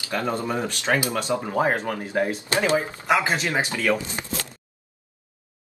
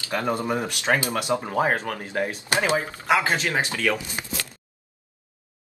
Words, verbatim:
God knows I'm going to end up strangling myself in wires one of these days. Anyway, I'll catch you in the next video.